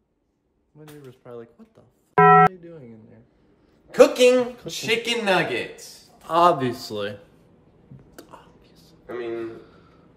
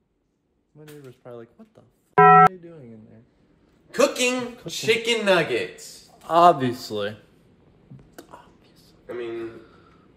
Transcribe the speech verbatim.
My neighbor's probably like, what the f are you doing in there? Cooking, Cooking chicken nuggets. Obviously. Obviously. I mean...